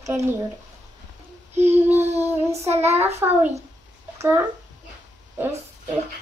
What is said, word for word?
del libro. Mi ensalada favorita es